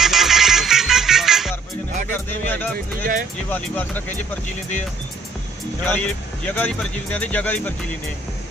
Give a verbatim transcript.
ਕਰਦੇ ਵੀ ਸਾਡਾ ਜੀ ਵਾਲੀ ਪਾਸ ਰੱਖੇ ਜੇ ਪਰਚੀ ਲੈਂਦੇ ਆ, ਜਗ੍ਹਾ ਦੀ ਪਰਚੀ ਲੈਂਦੇ ਜਗ੍ਹਾ ਦੀ ਪਰਚੀ ਲੈਂਦੇ